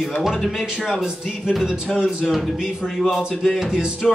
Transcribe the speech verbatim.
I wanted to make sure I was deep into the tone zone to be for you all today at the historic